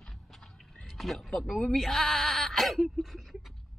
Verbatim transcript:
Y'all fucking with me. Ah!